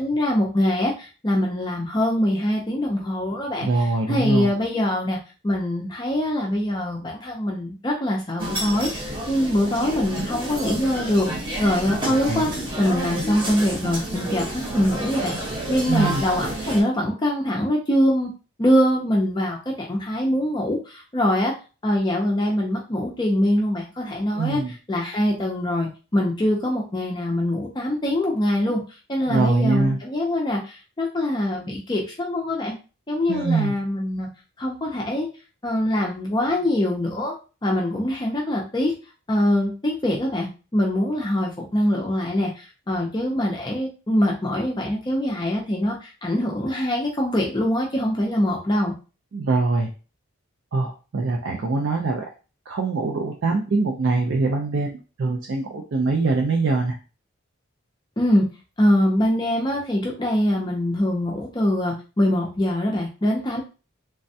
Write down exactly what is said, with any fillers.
Tính ra một ngày á là mình làm hơn mười hai tiếng đồng hồ luôn đó bạn. Rồi, đúng Thì, rồi. ờ, bây giờ nè, mình thấy á là bây giờ bản thân mình rất là sợ buổi tối, ưm, buổi tối mình không có nghỉ ngơi được, rồi, ờ, có lúc á là mình làm xong công việc rồi mình chợt thức mình ngủ dậy, nhưng mà Ừm. đầu óc mình nó vẫn căng thẳng, nó chưa đưa mình vào cái trạng thái muốn ngủ. Rồi á, ờ, dạo gần đây mình mất ngủ triền miên luôn bạn, có thể nói á Ừm. là hai tuần rồi, mình chưa có một ngày nào mình ngủ tám tiếng một ngày luôn. Cho nên là bây Rồi giờ mình nha. cảm giác như là rất là bị kiệt sức luôn á bạn, giống như Ừm. là mình, ờ, không có thể, ờ, làm quá nhiều nữa và mình cũng đang rất là tiếc, ờ, tiếc việc á bạn. Mình muốn là hồi phục năng lượng lại nè, ờ, chứ mà để mệt mỏi như vậy nó kéo dài á thì nó ảnh hưởng hai cái công việc luôn á chứ hông phải là một đâu. Rồi. Ồ, vậy là bạn cũng có nói là bạn không ngủ đủ tám tiếng một ngày, vậy thì ban đêm thường sẽ ngủ từ mấy giờ đến mấy giờ nè? Ừm, ờ, ban đêm á thì trước đây, à, mình thường ngủ từ, ờ, mười một giờ đó bạn, đến tám